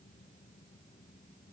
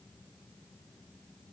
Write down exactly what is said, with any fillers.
(no speech)